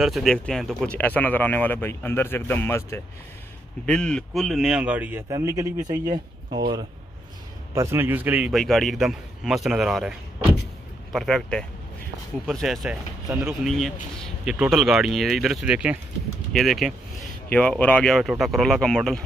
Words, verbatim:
अंदर से देखते हैं तो कुछ ऐसा नज़र आने वाला है भाई। अंदर से एकदम मस्त है, बिल्कुल नया गाड़ी है, फैमिली के लिए भी सही है और पर्सनल यूज़ के लिए भी भाई गाड़ी एकदम मस्त नज़र आ रहा है, परफेक्ट है। ऊपर से ऐसा है, सनरूफ नहीं है, ये टोटल गाड़ी है। इधर से देखें, ये देखें ये और आ गया है टोयोटा कोरोला का मॉडल।